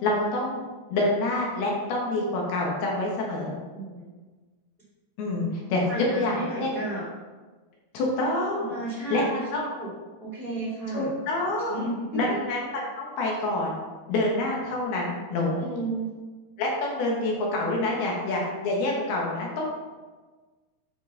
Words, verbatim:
เราต้องเดินหน้าและต้องดีกว่าเก่าจำไว้เสมอ อือฮึ อืม อย่าง ยกตัวอย่าง เช่น ๆ ถูกต้อง อา ใช่ และมันต้อง โอเคค่ะ ถูกต้อง ดังนั้นมันต้องไปก่อน เดินหน้าเท่านั้นหนู อืม และต้องเดินดีกว่าเก่าด้วยนะ อย่า อย่า อย่าแย่กว่าเก่านะ ต้อง